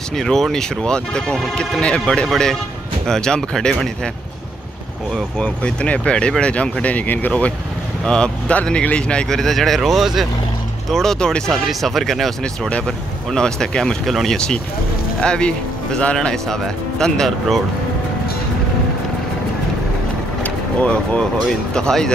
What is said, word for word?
इसनी road की शुरुआत देखो, कितने बड़े बड़े जंप खड़े बने थे, इतने भैड़े भैड़े जंप खड़े, यकीन करो कोई दर्द निकली नाई करी थे। जेह्ड़े रोज़ तोड़ो तोड़ी सादरी सफ़र करने उसने इस रोडे पर, उन्होंने वास्ते क्या मुश्किल होनी असी। यह भी बाजारा हिसाब है, तंदर रोड, ओ हो हो इंतहाई